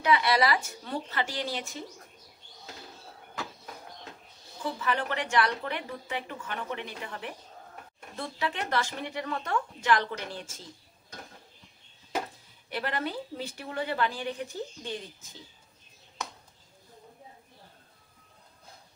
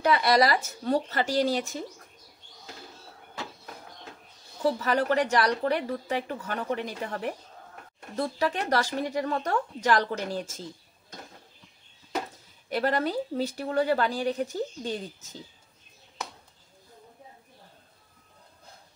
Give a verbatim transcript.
একটা এলাচ মুখ ফাটিয়ে নিয়েছি, খুব ভালো করে জাল করে দুধটা একটু ঘন করে নিতে হবে। দুধটাকে দশ মিনিটের মতো জাল করে নিয়েছি। এবার আমি মিষ্টিগুলো যে বানিয়ে রেখেছি দিয়ে দিচ্ছি।